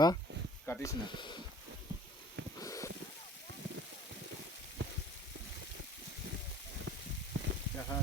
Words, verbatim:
কাটিস না। দেখা